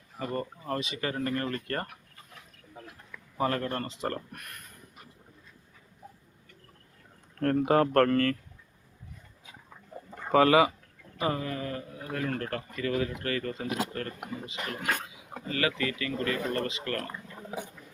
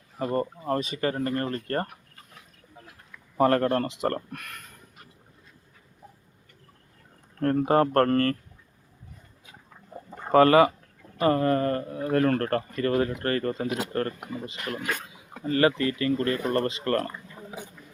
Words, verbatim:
അപ്പോൾ ആവശ്യക്കാരുണ്ടെങ്കിൽ വിളിക്കുക. പാലക്കാടാണ് സ്ഥലം. എന്താ ഭംഗി! പല ഇതിലുണ്ട് കേട്ടോ. ഇരുപത് ലിറ്റർ ഇരുപത്തഞ്ച് ലിറ്റർ എടുക്കുന്ന പശുക്കളുണ്ട്. നല്ല തീറ്റയും കൂടിയൊക്കെ ഉള്ള പശുക്കളാണ്.